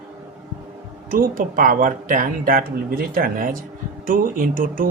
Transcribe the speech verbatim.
two power ten, that will be written as two into two